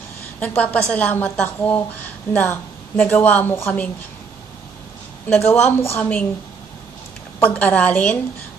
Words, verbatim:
Nagpapasalamat ako na nagawa mo kaming nagawa mo kaming pag-aralin